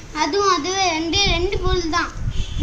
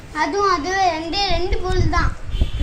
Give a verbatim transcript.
அதுவும் அது ரெண்டு ரெண்டு பொருள் தான்.